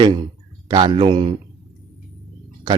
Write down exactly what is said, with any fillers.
ซึ่งการลง